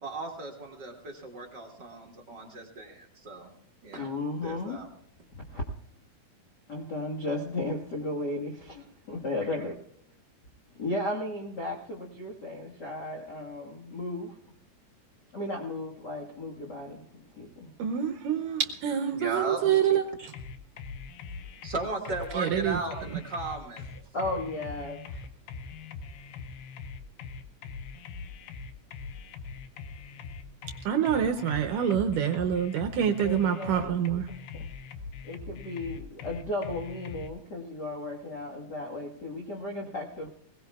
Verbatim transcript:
but also it's one of the official workout songs on Just Dance. So yeah, mm-hmm. there's that. I've done Just Dance to go ladies. Yeah, I mean, back to what you were saying, Shad, um, move. I mean, not move, like move your body. Excuse me. Mm-hmm. Yeah. Someone said work it out in the comments. Oh, yeah. I know that's right. I love that. I love that. I can't think of my prompt no more. It could be a double meaning because you are working out is that way too. We can bring it back to